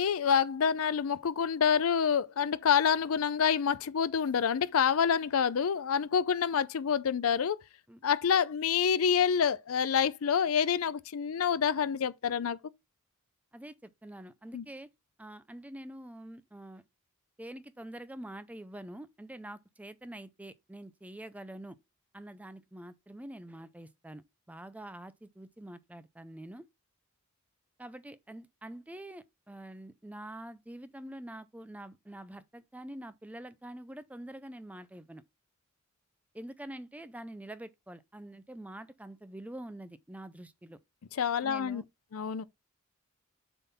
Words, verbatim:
వాగ్దానాలు మొక్కుకుంటారు. అంటే కాలానుగుణంగా అయి మర్చిపోతూ ఉంటారు. అంటే కావాలని కాదు, అనుకోకుండా మర్చిపోతుంటారు. హ్మ్. అట్లా మీ రియల్ ఆహ్, లైఫ్‌లో ఏదైనా ఒక చిన్న ఉదాహరణ చెప్తారా నాకు? అదే చెప్తున్నాను. హ్మ్. అందుకే ఆహ్, అంటే నేను ఆహ్, దేనికి తొందరగా మాట ఇవ్వను. అంటే నాకు చేతనైతే నేను చెయ్యగలను అన్న దానికి మాత్రమే నేను మాట ఇస్తాను. బాగా ఆచితూచి మాట్లాడతాను నేను. కాబట్టి అన్ అంటే ఆహ్, నా జీవితంలో నాకు నా నా భర్తకి గాని, నా పిల్లలకి గాని గూడా తొందరగా నేను మాట ఇవ్వను. ఎందుకనంటే దాన్ని నిలబెట్టుకోవాలి. అన్ అంటే మాటకంత విలువ ఉన్నది నా దృష్టిలో. చాలా నేను అన్ అవును.